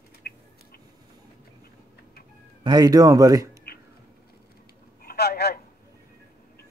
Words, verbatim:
How you doing, buddy? Hi, hi.